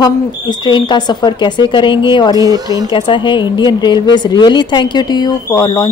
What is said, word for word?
हम इस ट्रेन का सफ़र कैसे करेंगे और ये ट्रेन कैसा है। Indian railways really thank you to you for launch